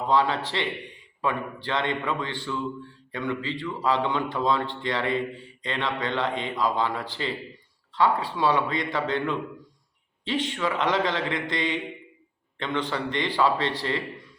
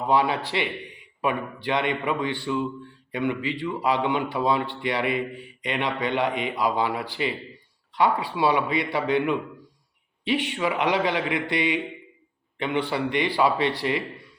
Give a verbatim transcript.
આવવાના છે, પણ જ્યારે પ્રભુ ઈસુ એમનું બીજું આગમન થવાનું છે ત્યારે એના પહેલાં એ આવવાના છે. હા કૃષ્ણવાલા ભાઈ હતા બહેનો, ઈશ્વર અલગ અલગ રીતે એમનો સંદેશ આપે છે.